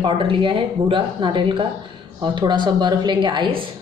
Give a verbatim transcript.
powder लिया है भूरा नारियल का और थोड़ा सा बर्फ़ लेंगे आइस